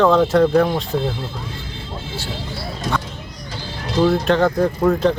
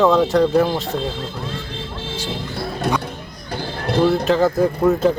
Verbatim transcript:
ব্যায়াম থেকে কুড়ি টাকাতে কুড়ি টাকা